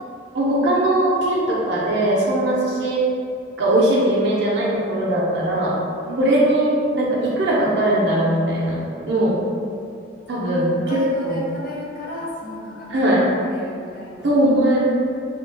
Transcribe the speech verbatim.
もう他の県とかで、そんな寿司が美味しいって有名じゃないところだったら、これになんかいくらかかるんだろうみたいなのを、多分結構、バイトで食べるからその価格はい、が取られるぐらいの。と思い